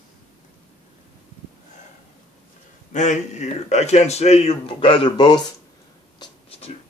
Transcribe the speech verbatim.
Man, you, I can't say you guys are both